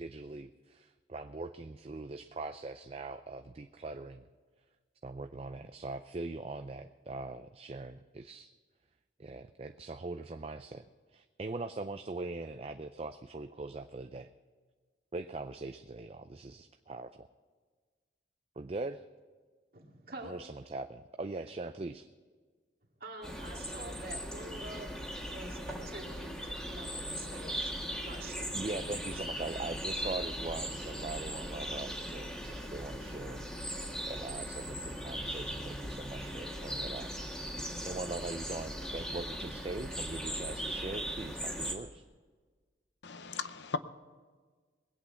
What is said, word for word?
digitally, but I'm working through this process now of decluttering. So I'm working on that. So I feel you on that, uh, Sharon. It's, yeah, it's a whole different mindset. Anyone else that wants to weigh in and add their thoughts before we close out for the day? Great conversation today, y'all. This is powerful. We're good? Cool. I heard someone tapping. Oh, yeah, Sharon, please. Um, I saw that. Yeah, thank you so much. I, I just saw it as well. Somebody on my heart. They want to share it. And I had some good conversation. Thank you so much for coming out. Someone know how you're doing. Thanks for welcome to the stage. I'll give you a chance to share it. Please, Mike is yours.